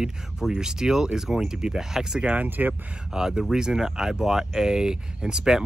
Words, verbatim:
for your steel is going to be the hexagon tip. Uh, the reason I bought a and spent